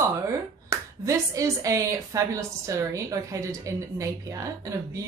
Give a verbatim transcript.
So this is a fabulous distillery located in Napier in a beautiful